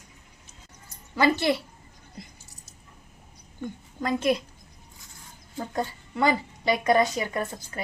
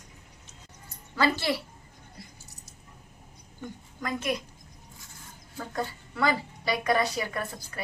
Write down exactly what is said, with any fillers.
मनकी मनकी मग कर मन लाईक करा शेअर करा सबस्क्राईब